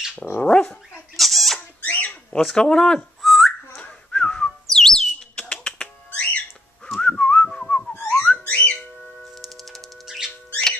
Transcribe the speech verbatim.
What's going on?